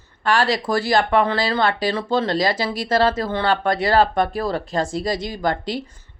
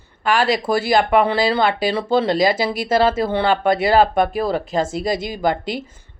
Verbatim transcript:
ਆਹ ਦੇਖੋ ਜੀ ਆਪਾਂ ਹੁਣ ਇਹਨੂੰ ਆਟੇ ਨੂੰ ਭੁੰਨ ਲਿਆ ਚੰਗੀ ਤਰ੍ਹਾਂ। ਅਤੇ ਹੁਣ ਆਪਾਂ ਜਿਹੜਾ ਆਪਾਂ ਘਿਓ ਰੱਖਿਆ ਸੀਗਾ ਜੀ ਬਾਟੀ,